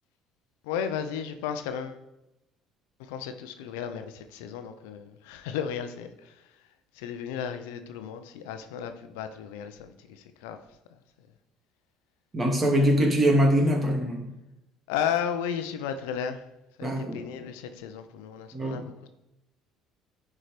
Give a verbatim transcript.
Ouais, vas-y, je pense quand même qu'on sait tous que le Real a merdé cette saison. Donc, euh, le Real, c'est c'est devenu la réalité de tout le monde. Si Arsenal a pu battre le Real, ça veut dire que c'est grave. Ça, c'est- Donc ça veut dire que tu es madrilène apparemment. Ah oui, je suis madrilène. Ça a été Ah, pénible cette saison pour nous. On a, on a donc beaucoup